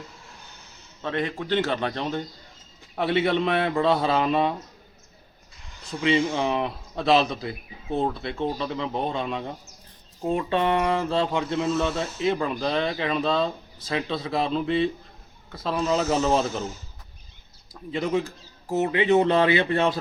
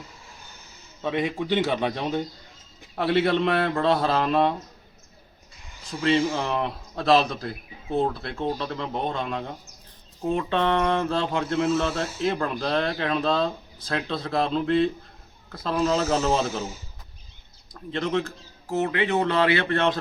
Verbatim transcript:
ਪਰ ਇਹ ਕੁਝ ਨਹੀਂ ਕਰਨਾ ਚਾਹੁੰਦੇ। ਅਗਲੀ ਗੱਲ, ਮੈਂ ਬੜਾ ਹੈਰਾਨ ਆ ਸੁਪਰੀਮ ਅਦਾਲਤ ਤੇ, ਕੋਰਟ ਤੇ ਕੋਰਟਾਂ ਤੇ ਮੈਂ ਬਹੁਤ ਹੈਰਾਨ ਆਗਾ। ਕੋਰਟਾਂ ਦਾ ਫਰਜ਼ ਮੈਨੂੰ ਲੱਗਦਾ ਇਹ ਬਣਦਾ ਹੈ ਕਹਿਣ ਦਾ ਸੈਂਟਰ ਸਰਕਾਰ ਨੂੰ ਵੀ ਕਿਸਾਨਾਂ ਨਾਲ ਗੱਲਬਾਤ ਕਰੋ। ਜਦੋਂ ਕੋਈ ਕੋਰਟ ਇਹ ਜ਼ੋਰ ਲਾ ਰਹੀ ਹੈ ਪੰਜਾਬ